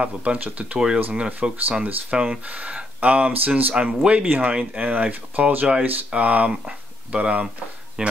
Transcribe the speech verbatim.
I have a bunch of tutorials. I'm gonna focus on this phone um, since I'm way behind, and I apologize, um, but um,